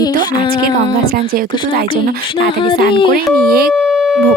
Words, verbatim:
তো আজকে গঙ্গা স্নান যেহেতু, তো তাই জন্য তাড়াতাড়ি স্নান করে নিয়ে